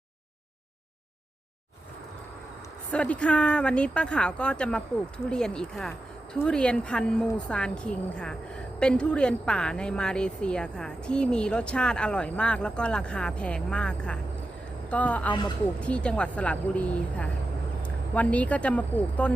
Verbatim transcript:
สวัสดีค่ะวันนี้ป้าขาวก็จะมาปลูกทุเรียนอีกค่ะทุเรียนพันธุ์มูซานคิงค่ะเป็นทุเรียนป่าในมาเลเซียค่ะที่มีรสชาติอร่อยมากแล้วก็ราคาแพงมากค่ะก็เอามาปลูกที่จังหวัดสระบุรีค่ะวันนี้ก็จะมาปลูกต้น